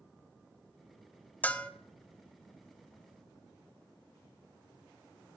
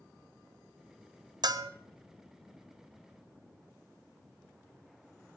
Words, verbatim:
(no speech)